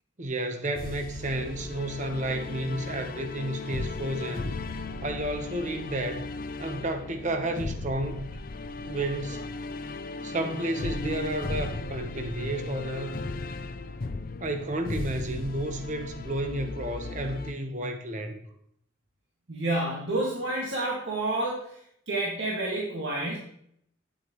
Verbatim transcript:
Yes, that makes sense. No sunlight means everything stays frozen. I also read that Antarctica has strong winds. Some places there are the hilliest on Earth. I can't imagine those winds blowing across empty white land. Yeah, those winds are called catabolic winds.